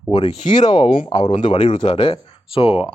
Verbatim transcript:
ஒரு ஹீரோவாகவும் அவர் வந்து வலியுறுத்தார். ஸோ